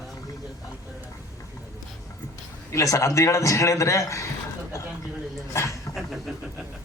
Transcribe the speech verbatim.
ಇಲ್ಲ ಸರ್, ಅಂತ ಹೇಳಿದ್ರೆ